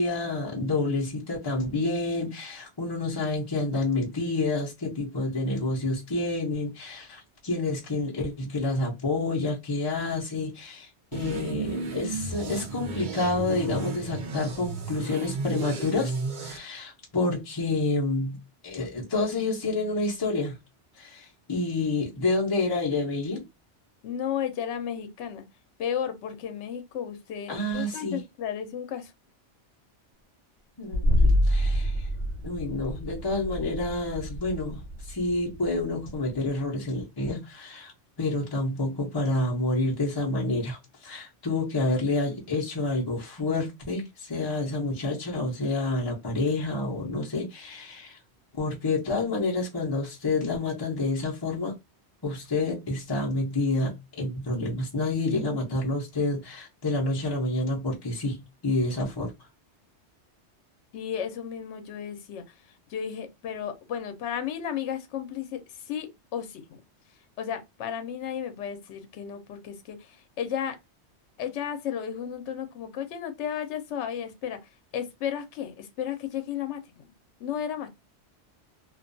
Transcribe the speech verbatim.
doblecita también, uno no sabe en qué andan metidas, qué tipos de negocios tienen, quién es quien, el que las apoya, qué hace. Eh, es, es complicado, digamos, de sacar conclusiones prematuras porque eh, todos ellos tienen una historia. ¿Y de dónde era ella? ¿De Medellín? No, ella era mexicana. Peor, porque en México usted Ah, nunca se sí. esclarece un caso. Mm. Uy, no, de todas maneras, bueno, sí puede uno cometer errores en la vida, pero tampoco para morir de esa manera. Tuvo que haberle ha- hecho algo fuerte, sea esa muchacha o sea la pareja o no sé, porque de todas maneras cuando a usted la matan de esa forma, usted está metida en problemas. Nadie llega a matarlo a usted de la noche a la mañana porque sí, y de esa forma. Y eso mismo yo decía. Yo dije, pero bueno, para mí la amiga es cómplice sí o sí. O sea, para mí nadie me puede decir que no, porque es que ella, ella se lo dijo en un tono como que, oye, no te vayas todavía, espera. ¿Espera qué? Espera que llegue y la mate. No era mal.